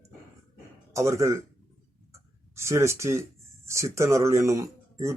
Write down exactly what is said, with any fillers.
அவர்கள் ஸ்ரீலஸ்ரீ சித்தனருள் என்னும்